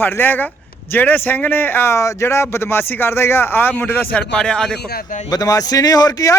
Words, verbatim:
ਫੜ ਲਿਆ ਹੈਗਾ। ਜਿਹੜੇ ਸਿੰਘ ਨੇ ਜਿਹੜਾ ਬਦਮਾਸ਼ੀ ਕਰਦਾ ਹੈਗਾ, ਆਹ ਮੁੰਡੇ ਦਾ ਸਿਰ ਪਾੜਿਆ। ਆ ਦੇਖੋ ਬਦਮਾਸ਼ੀ ਨਹੀਂ ਹੋਰ ਕੀ ਆ।